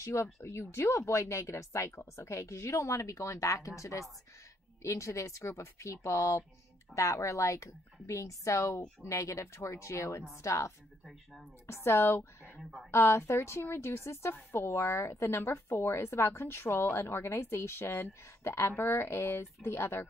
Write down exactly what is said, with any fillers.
You have, you do avoid negative cycles, okay? Because you don't want to be going back into this into this group of people that were like being so negative towards you and stuff. So uh, thirteen reduces to four. The number four is about control and organization. The Emperor is the other